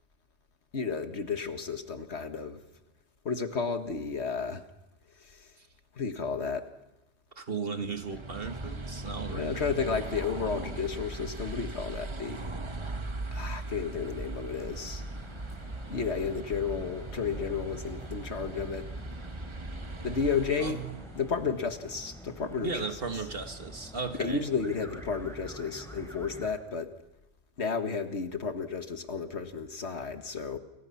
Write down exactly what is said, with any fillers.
you know, judicial system kind of, what is it called? The, uh, what do you call that? Cruel and unusual punishments? No, right. I'm trying to think of, like, the overall judicial system. What do you call that? The, I can't even think of the name of it is. You know, the general, attorney general is in, in charge of it. The D O J? Oh. Department of Justice. Department of yeah, Justice. the Department of Justice. Okay. Yeah, usually we'd have the Department of Justice enforce that, but now we have the Department of Justice on the president's side, so